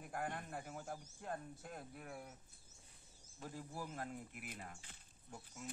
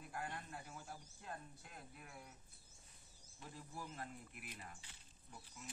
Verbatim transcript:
Di kanan nasi ngocak becian saya jadi bodi buam ngan ngikirina. Dok